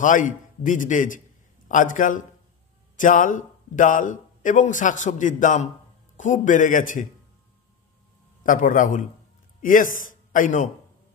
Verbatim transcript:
high these days. আজকাল চাল, ডাল এবং শাকসবজির দাম খুব বেড়ে গেছে। তারপর রাহুল, yes, I know.